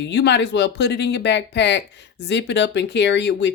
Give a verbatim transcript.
You might as well put it in your backpack, zip it up, and carry it with